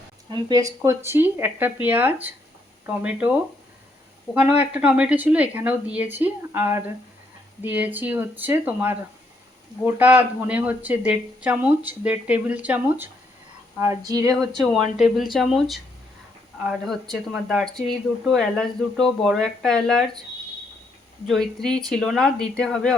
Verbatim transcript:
আমি পেস্ট করছি একটা পেঁয়াজ, টমেটো, ওখানেও একটা টমেটো ছিল এখানেও দিয়েছি, আর দিয়েছি হচ্ছে তোমার গোটা ধনে হচ্ছে দেড় চামচ দেড় টেবিল চামচ, আর জিরে হচ্ছে ওয়ান টেবিল চামচ, আর হচ্ছে তোমার দারচিনি দুটো, এলাচ দুটো, বড় একটা এলাচ, জয়িত্রী ছিল না, দিতে হবে